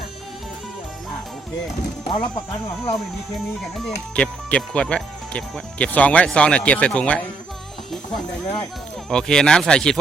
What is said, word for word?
อ่าโอเคเรารับประกันว่าของเราไม่มีเคมีแค่นั้นเองเก็บเก็บขวดไว้เก็บไว้เก็บซองไว้ซองเนี่ยเก็บใส่ถุงไว้ฉีดพ่นได้เลยโอเคน้ำใส่ฉีด